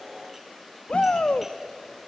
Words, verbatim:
(no speech)